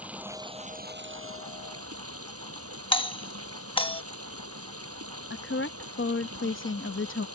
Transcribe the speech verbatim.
A correct forward placing of the token